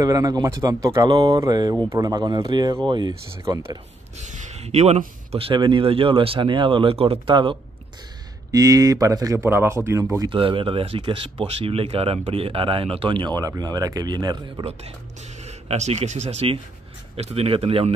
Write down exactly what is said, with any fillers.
De verano, como ha hecho tanto calor, eh, hubo un problema con el riego y se secó entero. Y bueno, pues he venido yo, lo he saneado, lo he cortado y parece que por abajo tiene un poquito de verde, así que es posible que ahora en, ahora en otoño o la primavera que viene rebrote. Así que si es así, esto tiene que tener ya un